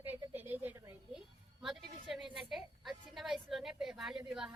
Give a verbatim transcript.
అయితే తెలియజేయడం అయింది. మొదటి విషయం ఏంటంటే ఆ చిన్న వయసులోనే బాల్య వివాహం